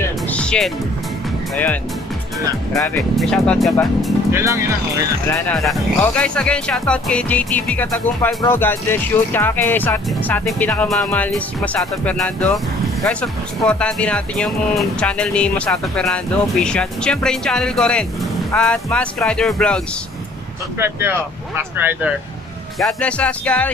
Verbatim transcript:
Shell. So yun. Grabe. May shoutout ka ba? Yun lang, yun lang. Okay lang. Wala na, wala. Oh guys, again, shoutout kay J T V Katagumpay bro. God bless you. Tsaka kay sa, sa ating pinakamamahal ni Masato Fernando. Guys, supportahan din natin yung channel ni Masato Fernando official. Siyempre yung channel ko rin at Mask Rider Vlogs. Subscribe kayo, Mask Rider. God bless us guys.